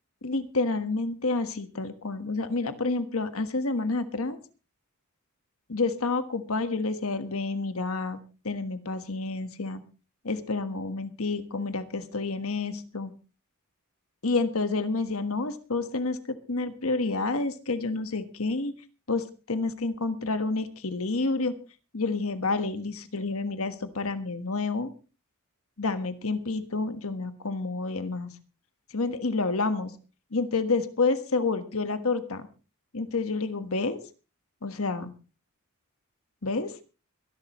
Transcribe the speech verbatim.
Literalmente así, tal cual. O sea, mira, por ejemplo, hace semanas atrás yo estaba ocupada y yo le decía a él, ve, mira, teneme paciencia, espérame un momentico, mira que estoy en esto. Y entonces él me decía, no, es que vos tenés que tener prioridades, que yo no sé qué, vos tenés que encontrar un equilibrio. Yo le dije, vale, listo, yo le dije, mira, esto para mí es nuevo, dame tiempito, yo me acomodo y demás. ¿Sí me ent- Y lo hablamos. Y entonces después se volteó la torta. Entonces yo le digo, ¿ves? O sea, ¿ves?